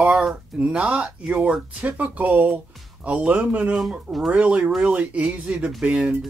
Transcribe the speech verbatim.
are not your typical aluminum, really, really easy to bend